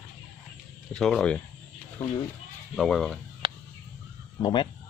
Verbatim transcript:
Cái số đâu vậy? Số dưới. Đâu quay vào đây? Một mét.